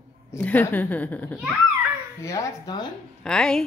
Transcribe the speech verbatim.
Is it done? Yeah. Yeah, it's done. Hi.